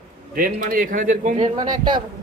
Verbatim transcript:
drain মানে এখানে যেরকম ড্রেন মানে একটা